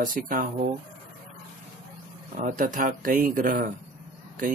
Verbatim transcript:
राशिका हो तथा कई ग्रह